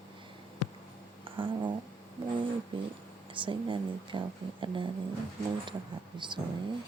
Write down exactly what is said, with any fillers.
အားလုံးမွေးပြီးစိတ်နဲ့နေကြောက်ပြီးအနံ့လေးမွေးထွက်လာပြီဆိုရင်